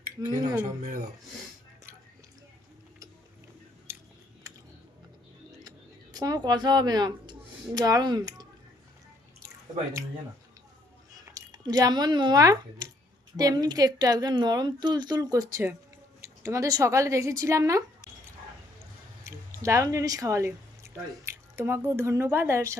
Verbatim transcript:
天哪，全没了。কোনো কথা হবে না, দারুণ। যেমন নোয়া তেমনি কেকটা একদম নরম তুলতুল করছে। তোমাদের সকালে দেখেছিলাম না, দারুণ জিনিস খাওয়ালে। তোমাকেও ধন্যবাদ। আর